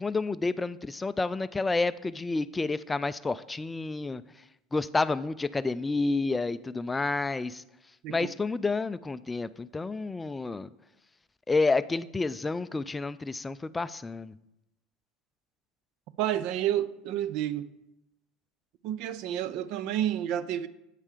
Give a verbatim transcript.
quando eu mudei para nutrição, eu estava naquela época de querer ficar mais fortinho, gostava muito de academia e tudo mais, mas foi mudando com o tempo. Então, é, aquele tesão que eu tinha na nutrição foi passando. Rapaz, aí eu, eu lhe digo. Porque assim, eu, eu também já tive